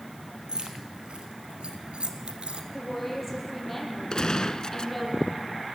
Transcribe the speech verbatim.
The warriors are free men, and no